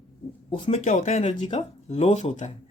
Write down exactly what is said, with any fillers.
उसमें क्या होता है, एनर्जी का लॉस होता है।